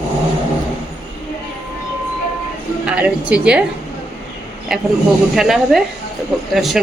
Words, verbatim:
আর হচ্ছে যে এখন ভোগ উঠানো হবে, তো ভোগ দর্শন